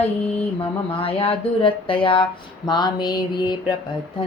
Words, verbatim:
मम माया दुरत्तया मामेव्ये प्रपद्यन्ते